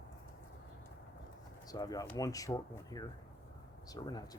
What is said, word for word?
So I've got one short one here. So we're going to have to